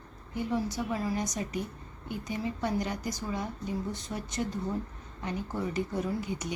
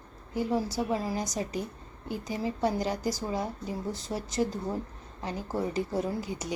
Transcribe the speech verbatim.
हे लोणचं बनवण्यासाठी इथे मी पंधरा ते सोळा लिंबू स्वच्छ धुवून आणि कोरडी करून घेतले.